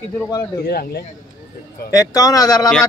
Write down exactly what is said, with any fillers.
किती रुपयाला ठेवले? एक्कावन्न हजारला